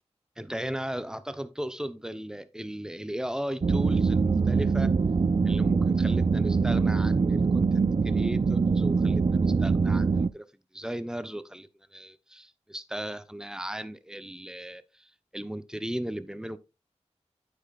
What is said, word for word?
انت هنا اعتقد تقصد الاي اي تولز المختلفه اللي ممكن خلتنا نستغنى عن الكونتنت كريتورز، وخلتنا نستغنى عن الجرافيك ديزاينرز، وخلتنا نستغنى عن المونترين اللي بيعملوا